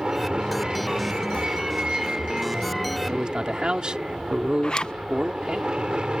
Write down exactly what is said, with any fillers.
No, it's not a house, a road, or a